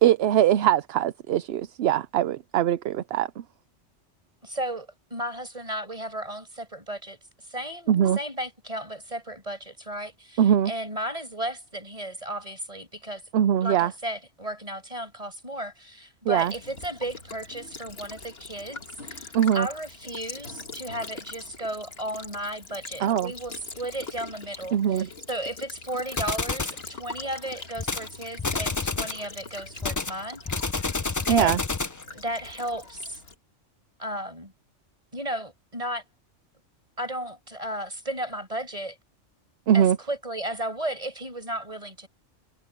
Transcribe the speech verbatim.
it, it has caused issues. Yeah, I would I would agree with that. So my husband and I, we have our own separate budgets. Same Mm-hmm. same bank account, but separate budgets, right? Mm-hmm. And mine is less than his, obviously, because Mm-hmm. like I Yeah. said, working out of town costs more. But Yeah. if it's a big purchase for one of the kids, I Mm-hmm. refuse to have it just go on my budget. We Oh. will split it down the middle. Mm-hmm. So if it's forty dollars, twenty of it goes towards his and twenty of it goes towards mine. Yeah. And that helps, um, you know, not, I don't uh, spend up my budget as Mm-hmm. quickly as I would if he was not willing to.